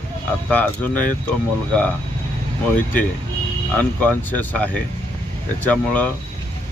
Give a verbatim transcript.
आता अजूनही तो मुलगा मोहिते अनकॉन्शियस आहे, त्याच्यामुळं